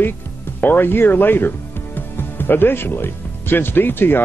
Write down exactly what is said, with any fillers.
week or a year later. Additionally, since D T I